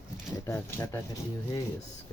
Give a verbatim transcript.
এটা কাটাকাটি হয়ে গেছে।